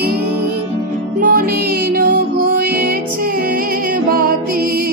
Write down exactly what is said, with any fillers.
মলিন হয়েছে বাতি।